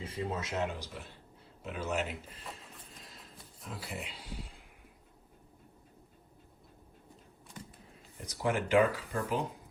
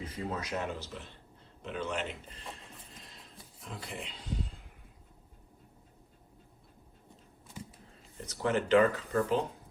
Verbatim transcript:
A few more shadows, but better lighting. Okay. It's quite a dark purple,